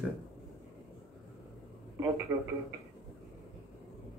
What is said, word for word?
okay okay okay